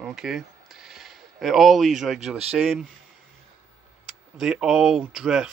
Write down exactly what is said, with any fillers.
Okay, uh, all these rigs are the same. They all drift